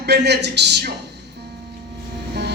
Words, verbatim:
bénédiction.